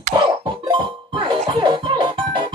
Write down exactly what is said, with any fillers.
(no speech)